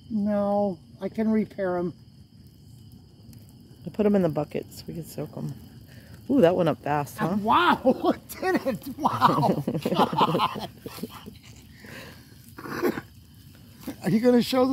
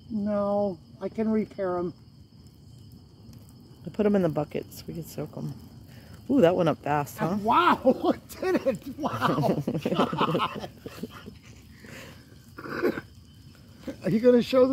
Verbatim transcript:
No, I can repair them. I put them in the bucket so we can soak them. Ooh, that went up fast, huh? Wow, look at it. Wow. Are you going to show them?